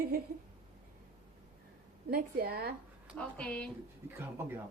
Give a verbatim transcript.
Next ya. Oke. Okay. Gampang ya.